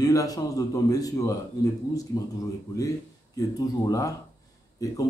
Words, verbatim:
J'ai eu la chance de tomber sur une épouse qui m'a toujours épaulé, qui est toujours là. Et comme